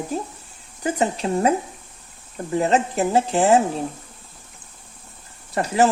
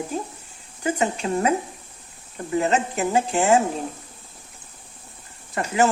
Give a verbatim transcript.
هادي حتى تنكمل البليغات ديالنا كاملين تنخليهم